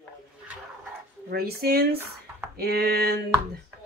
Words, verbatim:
raisins and